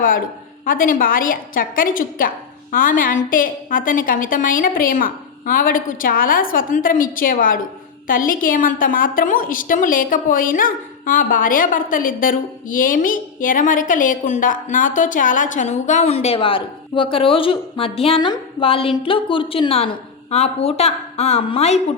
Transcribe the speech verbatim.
వాడు. అతని భార్య చక్కని చుక్క. ఆమె అంటే అతనికి అమితమైన ప్రేమ. ఆవిడకు చాలా స్వతంత్రం ఇచ్చేవాడు. తల్లికి ఏమంత మాత్రము ఇష్టము లేకపోయినా ఆ భార్యాభర్తలిద్దరూ ఏమీ ఎరమరిక లేకుండా నాతో చాలా చనువుగా ఉండేవారు. ఒకరోజు మధ్యాహ్నం వాళ్ళింట్లో కూర్చున్నాను. ఆ పూట ఆ అమ్మాయి పుట్టి